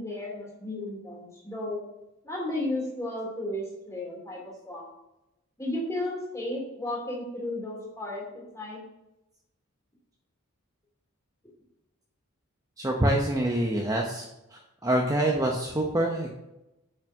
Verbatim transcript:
there was being launched, though not the usual tourist trail type of walk. Did you feel safe walking through those forests at night? Surprisingly, yes. Our guide was super